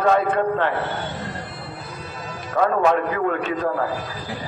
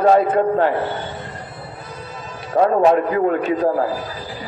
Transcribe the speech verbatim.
ऐकत नाही कारण वाढपी ओळखीचा नाही.